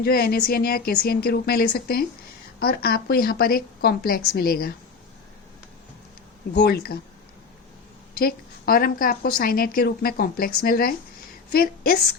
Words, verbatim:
जो है N A C N या के सी एन के रूप में ले सकते हैं। और आपको यहाँ पर एक कॉम्प्लेक्स मिलेगा गोल्ड का, ठीक, और हम का आपको साइनेट के रूप में कॉम्प्लेक्स मिल रहा है। फिर इस